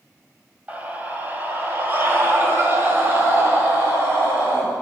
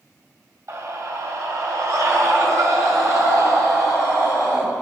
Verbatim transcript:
(no speech)